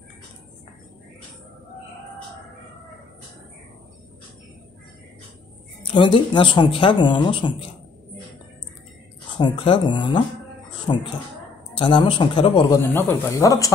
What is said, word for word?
एमती ना संख्या गुणन संख्या संख्या गुणन संख्या ताना आम संख्यार वर्ग निर्णय कर।